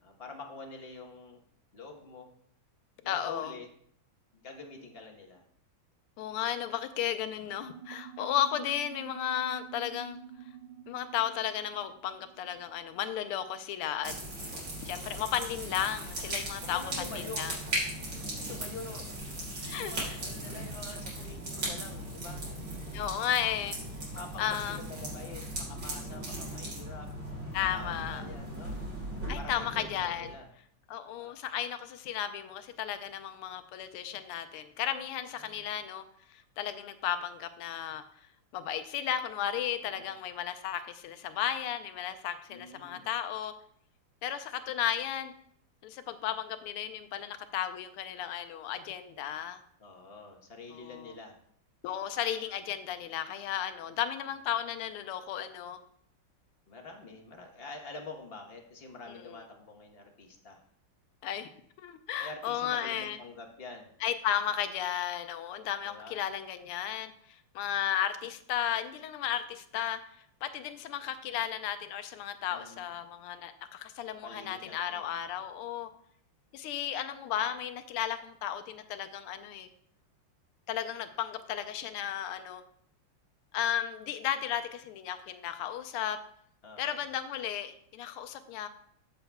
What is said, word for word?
ah, para makuha nila yung loob mo, Oo. uli, gagamitin ka lang nila. Oo nga 'no, bakit kaya gano'n 'no? Oo, ako din may mga talagang may mga tao talaga na mapagpanggap talagang ano, manloloko sila at siyempre mapanlin lang. Sila yung mga taong Gusto pa mapanlin yun. lang. Gusto pa yun, oh. Dala yung mga sa politiko na lang, di ba? Oo nga eh. Ah, Mapagpasilip mo kayo, makamasa, makamahirap, tama. makapangalan, no? Ay, Para tama ka magloloko diyan. sila. Oo, sang-ayon ako sa sinabi mo kasi talaga namang mga politician natin, karamihan sa kanila 'no, talagang nagpapanggap na mabait sila, kunwari talagang may malasakit sila sa bayan, may malasakit sila sa mga Mm. tao. Pero sa katunayan, dun sa pagpapanggap nila yun, yung pala nakatago yung kanilang ano, agenda. Oo, sarili lang Oo. nila. Oo, sariling agenda nila kaya ano, dami namang tao na naloloko ano. Marami, mara a alam mo kung bakit? Kasi maraming Mm. tumatakbo ngayon na artista. Ay, May oo artista nga na eh. pinagpapanggap yan, Ay, tama ka diyan. Oo, ang dami di akong ba? kilalang ganyan. Mga artista, hindi lang naman artista, pati din sa mga kakilala natin or sa mga tao Mm. sa mga na nakakasalamuha Paligid natin natin. araw-araw. Oo, kasi alam mo ba, may nakilala akong tao din na talagang ano eh, talagang nagpanggap talaga siya na ano, um, di dati-dati kasi hindi niya ako kinakausap, pero Oo. bandang huli kinakausap niya